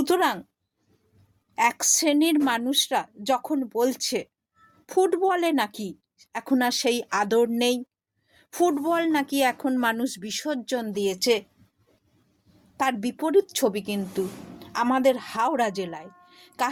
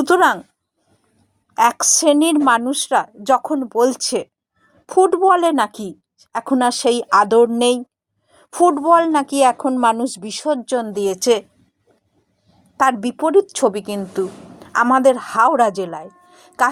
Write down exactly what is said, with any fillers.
সুতরাং এক শ্রেণীর মানুষরা যখন বলছে ফুটবলে নাকি এখন আর সেই আদর নেই, ফুটবল নাকি এখন মানুষ বিসর্জন দিয়েছে, তার বিপরীত ছবি কিন্তু আমাদের হাওড়া জেলায়